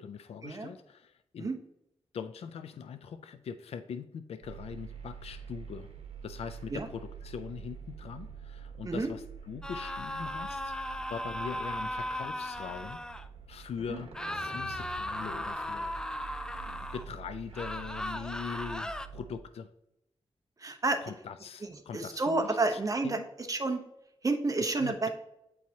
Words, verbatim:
mir vorgestellt. Ja. In Mhm. Deutschland habe ich den Eindruck, wir verbinden Bäckerei mit Backstube. Das heißt, mit der Ja. Produktion hinten dran. Und das, was Mhm. du beschrieben hast, war bei mir eher 'n Verkaufsraum für Süßigkeiten oder für Getreide, Mehl, Produkte. Ah, Kommt das kommt das so, von euch aber nein, da hin? ist schon hinten ist schon 'ne Bäck